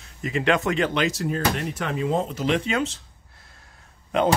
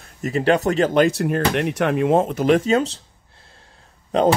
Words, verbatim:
You can definitely get lights in here at any time you want with the lithiums. That one